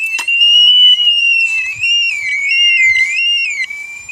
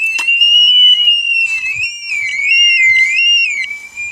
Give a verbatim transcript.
(no speech)